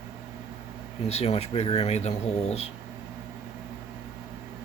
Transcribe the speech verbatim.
You can see how much bigger I made them holes.